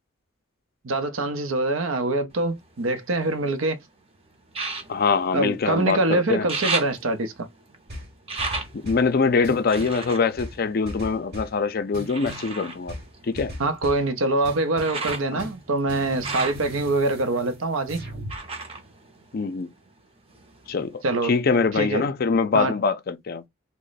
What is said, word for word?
ज्यादा चांसेस हो रहे हैं हुए। अब तो देखते हैं फिर मिलके। हाँ हाँ, अब मिलके कब हम बात निकल रहे, करते फिर हैं। कब से कर रहे हैं स्टार्ट इसका? मैंने तुम्हें डेट बताई है, मैं तो वैसे शेड्यूल तुम्हें अपना सारा शेड्यूल जो मैसेज कर दूंगा, ठीक है। हाँ कोई नहीं, चलो आप एक बार वो कर देना तो मैं सारी पैकिंग वगैरह करवा लेता हूँ आज ही। हम्म हम्म, चलो चलो ठीक है मेरे भाई, ठीक है है। ना, फिर मैं बाद हाँ में बात करते हैं।